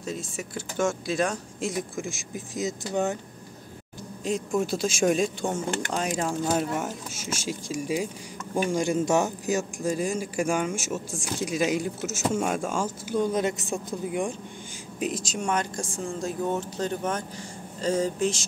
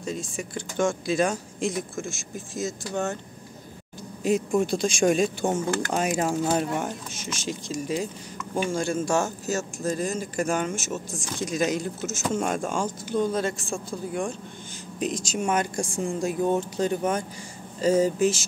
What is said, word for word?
ise kırk dört lira elli kuruş bir fiyatı var. Evet, burada da şöyle tombul ayranlar var. Şu şekilde. Bunların da fiyatları ne kadarmış? otuz iki lira elli kuruş. Bunlar da altılı olarak satılıyor. Ve için markasının da yoğurtları var. beş